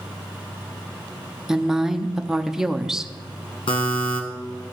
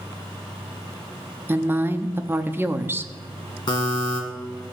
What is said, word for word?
and mine a part of yours.